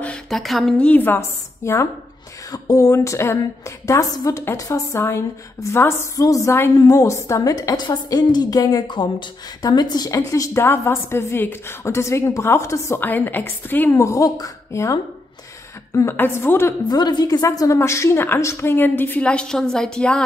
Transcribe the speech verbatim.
da kam nie was, ja. Und ähm, das wird etwas sein, was so sein muss, damit etwas in die Gänge kommt, damit sich endlich da was bewegt. Und deswegen braucht es so einen extremen Ruck, ja. Als würde, würde, wie gesagt, so eine Maschine anspringen, die vielleicht schon seit Jahren